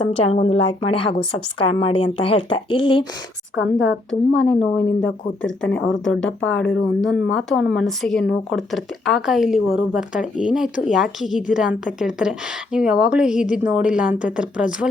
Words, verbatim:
ನಮ್ಮ ಚಾನಲ್ಗೊಂದು ಲೈಕ್ ಮಾಡಿ ಹಾಗೂ ಸಬ್ಸ್ಕ್ರೈಬ್ ಮಾಡಿ ಅಂತ ಹೇಳ್ತಾ, ಇಲ್ಲಿ ಸ್ಕಂದ ತುಂಬಾ ನೋವಿನಿಂದ ಕೂತಿರ್ತಾನೆ. ಅವ್ರು ದೊಡ್ಡಪ್ಪ ಆಡಿರೋ ಒಂದೊಂದು ಮಾತು ಅವನ ಮನಸ್ಸಿಗೆ ನೋವು ಕೊಡ್ತಿರ್ತಿ. ಆಗ ಇಲ್ಲಿ ವರು ಬರ್ತಾಳೆ. ಏನಾಯಿತು, ಯಾಕೆ ಹೀಗಿದ್ದೀರಾ ಅಂತ ಕೇಳ್ತಾರೆ. ನೀವು ಯಾವಾಗಲೂ ಹೀಗಿದ್ದು ನೋಡಿಲ್ಲ ಅಂತ ಹೇಳ್ತಾರೆ. ಪ್ರಜ್ವಲ್